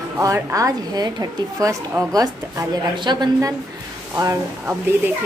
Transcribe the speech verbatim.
और आज है थर्टी फर्स्ट अगस्त, आज है रक्षाबंधन। और अब ये देखिए